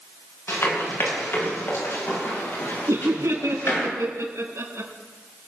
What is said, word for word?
(no speech)